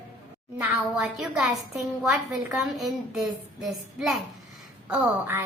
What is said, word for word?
Now what you guys think what will come in this display? Oh, I